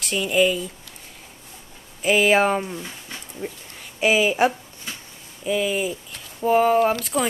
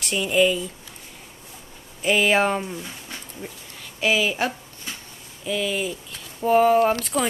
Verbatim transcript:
a a um a up a well I'm just going